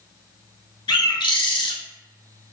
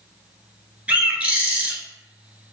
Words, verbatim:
(no speech)